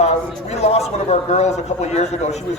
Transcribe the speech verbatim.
Uh, we lost one of our girls a couple of years ago. She was